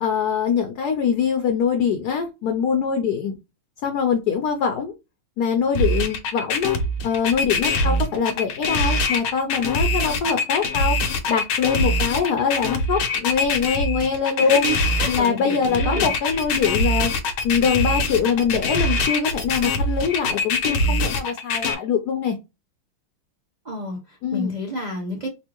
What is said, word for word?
ờ, những cái review về nôi điện á, mình mua nôi điện, xong rồi mình chuyển qua võng. Mà nôi điện võng á, ờ, nôi điện nó không có phải là rẻ đâu, mà con mình nó nó đâu có hợp tác đâu. Đặt lên một cái hả là nó khóc ngoe ngoe ngoe lên luôn. Là bây giờ là có một cái nôi điện là gần ba triệu là mình để mình chưa có thể nào mà thanh lý lại, cũng chưa không thể nào mà xài lại được luôn nè. Ờ, mình Ừm. thấy là những cái